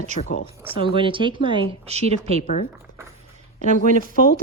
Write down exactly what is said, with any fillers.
symmetrical. So I'm going to take my sheet of paper and I'm going to fold